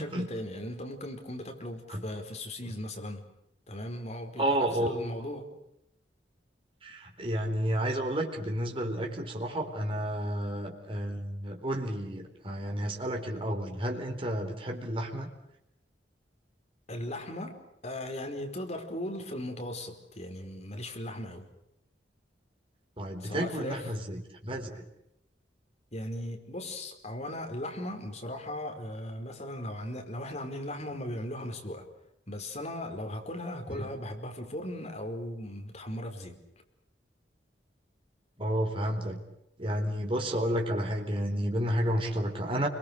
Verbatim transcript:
شكل تاني. يعني انت ممكن تكون بتاكله في, في السوسيز مثلا، تمام، ما هو بيبقى اه نفس اه الموضوع. يعني عايز اقول لك بالنسبه للاكل بصراحه انا، آه، قول لي، آه، يعني هسالك الاول، هل انت بتحب اللحمه؟ اللحمة آه يعني تقدر تقول في المتوسط، يعني ماليش في اللحمة قوي. طيب سواء بتاكل اللحمه فراخ. ازاي، بتحبها ازاي؟ يعني بص، او انا اللحمة بصراحة آه مثلا لو عندنا، لو احنا عاملين لحمة هما بيعملوها مسلوقة، بس انا لو هاكلها هاكلها مم. بحبها في الفرن او متحمرة في زيت. اه فهمتك. يعني بص اقول لك على حاجه، يعني بينا حاجه مشتركه، انا